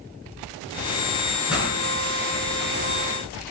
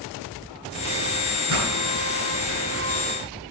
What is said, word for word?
(no speech)